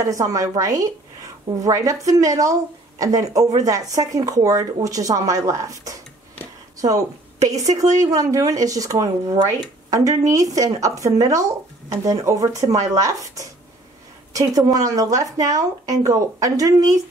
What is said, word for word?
that is on my right, right up the middle, and then over that second cord, which is on my left. So basically what I'm doing is just going right underneath and up the middle, and then over to my left. Take the one on the left now and go underneath